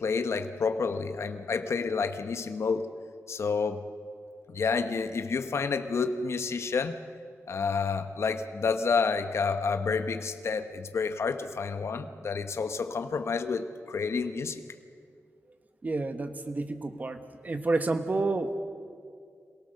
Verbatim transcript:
play it like properly. I I played it like in easy mode. So yeah, you, if you find a good musician, uh, like that's like a, a very big step. It's very hard to find one that it's also compromised with creating music. Yeah, that's the difficult part. And for example,